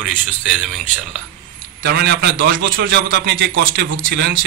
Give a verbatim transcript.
পুরোপুরি সুস্থ হয়ে যাবেন ইনশাআল্লাহ। তার মানে আপনার দশ বছর যাবত আপনি যে কষ্টে ভুগছিলেন